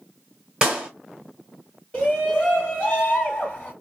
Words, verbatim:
(no speech)